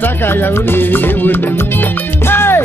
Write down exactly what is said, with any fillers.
Saka ya uni ewu. Hey!